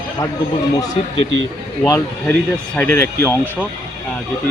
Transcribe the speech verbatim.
ষাট গম্বুজ মসজিদ, যেটি ওয়ার্ল্ড হেরিটেজ সাইটের একটি অংশ, যেটি